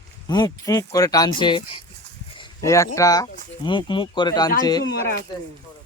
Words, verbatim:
মুখ মুখ করে টানছে, এই একটা মুখ মুখ করে টানছে।